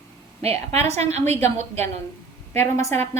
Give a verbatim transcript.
May, para siyang amoy gamot, ganun. Pero masarap na